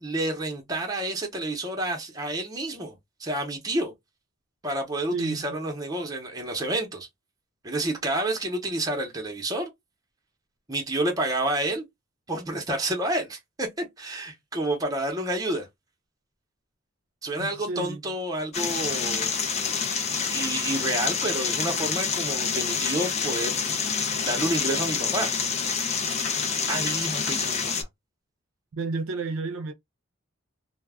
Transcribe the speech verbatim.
le rentara ese televisor a, a él mismo, o sea, a mi tío, para poder sí. utilizarlo en los negocios, en, en los eventos. Es decir, cada vez que él utilizara el televisor, mi tío le pagaba a él por prestárselo a él, como para darle una ayuda. Suena algo sí. tonto, algo irreal, pero es una forma como de mi tío poder darle un ingreso a mi papá. Ay, no te hizo mi papá. Vende el televisor y lo mete.